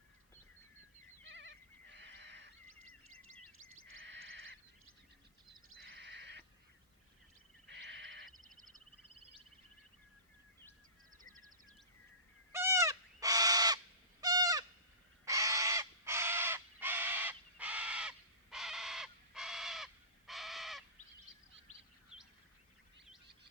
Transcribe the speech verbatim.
(no speech)